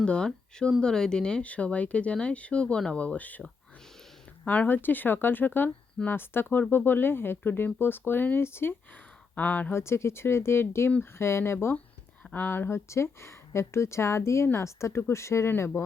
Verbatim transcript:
সুন্দর সুন্দর ওই দিনে সবাইকে জানাই শুভ নববর্ষ। আর হচ্ছে সকাল সকাল নাস্তা করব বলে একটু ডিম পোস্ট করে নিচ্ছি, আর হচ্ছে খিচুড়ি দিয়ে ডিম খেয়ে নেব, আর হচ্ছে একটু চা দিয়ে নাস্তাটুকু সেরে নেব।